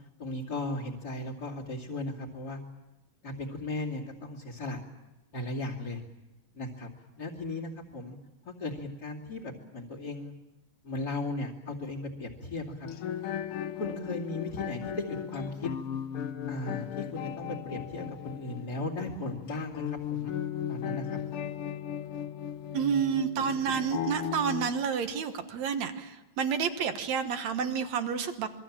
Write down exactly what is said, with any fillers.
ตรงนี้ก็เห็นใจแล้วก็เอาใจช่วยนะครับเพราะว่าการเป็นคุณแม่เนี่ยก็ต้องเสียสละหลายๆอย่างเลยนะครับแล้วทีนี้นะครับผมพอเกิดเหตุการณ์ที่แบบเหมือนตัวเองเหมือนเราเนี่ยเอาตัวเองไปเปรียบเทียบครับคุณเคยมีวิธีไหนที่จะหยุดความคิดที่คุณจะต้องไปเปรียบเทียบกับคนอื่นแล้วได้ผลบ้างนะครับผมตอนนั้นนะครับอืมตอนนั้นณตอนนั้นเลยที่อยู่กับเพื่อนเนี่ยมันไม่ได้เปรียบเทียบนะคะมันมีความรู้สึกแบบ